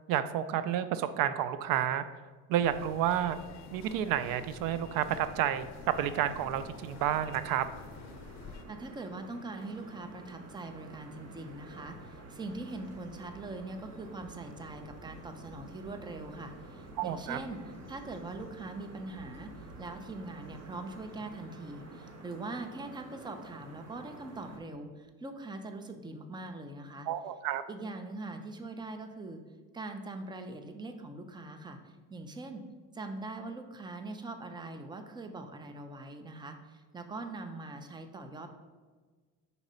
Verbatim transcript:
อยากโฟกัสเรื่องประสบการณ์ของลูกค้าเลยอยากรู้ว่ามีวิธีไหนอะที่ช่วยให้ลูกค้าประทับใจกับบริการของเราจริงๆบ้างนะครับค่ะถ้าเกิดว่าต้องการให้ลูกค้าประทับใจบริการจริงๆนะคะสิ่งที่เห็นผลชัดเลยเนี่ยก็คือความใส่ใจกับการตอบสนองที่รวดเร็วค่ะอ๋อครับอย่างเช่นถ้าเกิดว่าลูกค้ามีปัญหาแล้วทีมงานเนี่ยพร้อมช่วยแก้ทันทีหรือว่าแค่ทักไปสอบถามแล้วก็ได้คำตอบเร็วลูกค้าจะรู้สึกดีมากๆเลยนะคะอ๋อครับอีกอย่างหนึงค่ะที่ช่วยได้ก็คือการจำรายละเอียดเล็กๆของลูกค้าค่ะอย่างเช่นจำได้ว่าลูกค้าเนี่ยชอบอะไรหรือว่าเคยบอกอะไรเราไว้นะคะแล้วก็นำมาใช้ต่อยอด